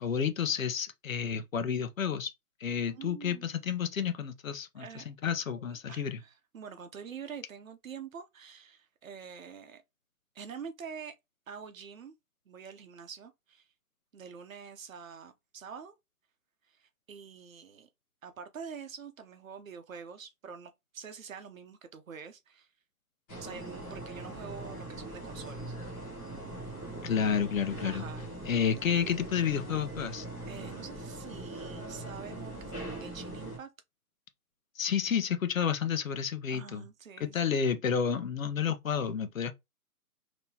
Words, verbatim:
favoritos es eh, jugar videojuegos. Eh, ¿tú qué Mm, pasatiempos tienes cuando estás, cuando estás eh, en casa o cuando estás libre? bueno, cuando estoy libre y tengo tiempo, eh, generalmente hago gym, voy al gimnasio de lunes a sábado y aparte de eso también juego videojuegos, pero no sé si sean los mismos que tú juegues, o sea, en- porque yo no juego lo que son de consolas. Claro, claro, claro. Ajá. Eh, ¿qué, qué tipo de videojuegos juegas? Eh, no sé si sabes uno que se llama Genshin Impact. Sí, sí, sí he escuchado bastante sobre ese jueguito. Ajá, ¿Qué sí. tal? Eh, pero no, no lo he jugado. ¿Me podrías